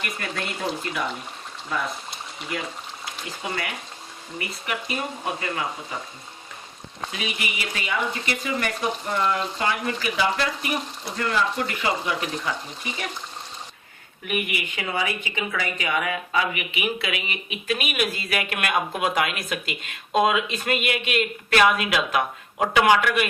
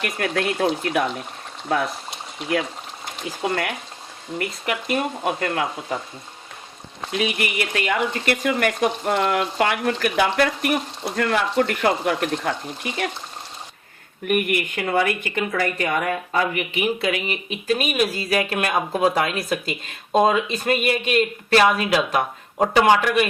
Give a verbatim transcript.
इसमें दही थोड़ी सी डालें बस। ये इसको मैं मिक्स करती हूँ और फिर मैं आपको बताती हूँ। लीजिए ये तैयार हो चुके हैं। सिर्फ मैं इसको पाँच मिनट के दम पे रखती हूँ और फिर मैं आपको डिश आउट करके दिखाती हूँ, ठीक है। लीजिए शनवारी चिकन कढ़ाई तैयार है। आप यकीन करेंगे इतनी लजीज है कि मैं आपको बता ही नहीं सकती। और इसमें यह है कि प्याज नहीं डलता और टमाटर का